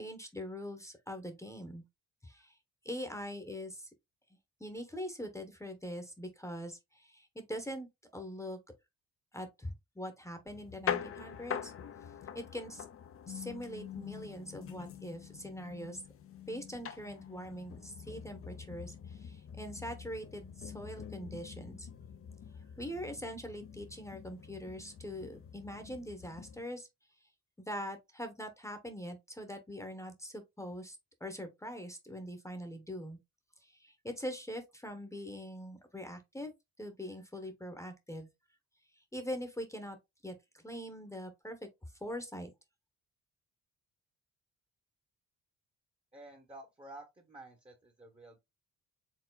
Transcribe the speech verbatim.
change the rules of the game. A I is uniquely suited for this because it doesn't look at what happened in the nineteen hundreds. It can s- simulate millions of what if scenarios based on current warming sea temperatures and saturated soil conditions. We are essentially teaching our computers to imagine disasters that have not happened yet so that we are not supposed or surprised when they finally do. It's a shift from being reactive to being fully proactive, even if we cannot yet claim the perfect foresight. And that proactive mindset is the real